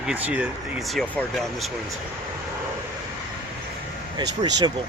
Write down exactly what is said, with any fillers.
You can see that, you can see how far down this one is. It's pretty simple.